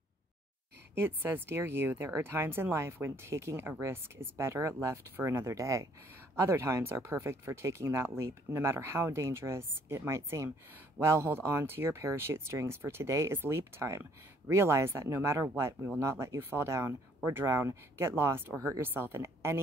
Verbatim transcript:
It says, "Dear you, there are times in life when taking a risk is better left for another day. Other times are perfect for taking that leap, no matter how dangerous it might seem. Well, hold on to your parachute strings, for today is leap time. Realize that no matter what, we will not let you fall down or drown, get lost, or hurt yourself in any